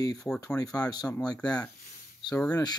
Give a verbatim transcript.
four twenty-five, something like that. So we're going to